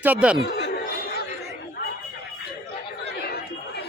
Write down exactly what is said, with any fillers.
চার দেন